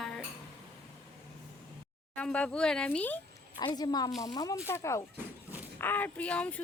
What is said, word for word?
আর বাবু আর আমি আর এই যে মাম্মাম মাম্মাম তাকাও আর প্রিয়ম